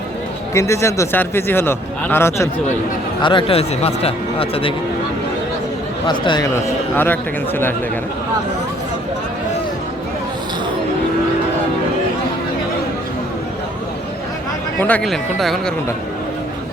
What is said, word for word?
কিনতেছেন তো চার পিসি হলো আর হচ্ছে আরও একটা হয়েছে পাঁচটা। আচ্ছা দেখি পাঁচটা হয়ে গেল, আরও একটা কিন্তু চলে আসলো এখানে। কোনটা কিনলেন? কোনটা এখনকার কোনটা?